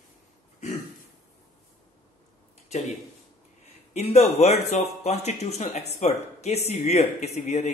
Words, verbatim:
चलिए, in the words of constitutional expert के सी wear, के सी वियर